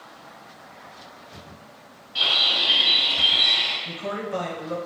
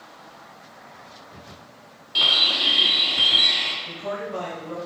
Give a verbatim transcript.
Recorded by